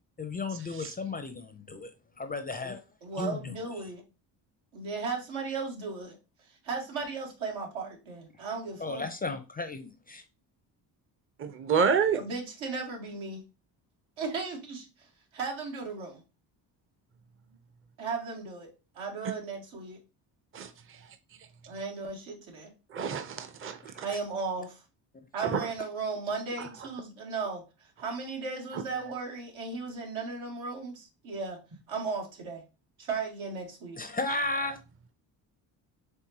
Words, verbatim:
If you don't do it, somebody gonna do it. I'd rather have well, you do, do it. it. Then have somebody else do it. Have somebody else play my part. Then I don't give a fuck. Oh, that sounds crazy. What? A bitch can never be me. Have them do the room. Have them do it. I'll do it next week. I ain't doing shit today. I am off. I ran a room Monday, Tuesday. No. How many days was that worry? And he was in none of them rooms? Yeah. I'm off today. Try again next week.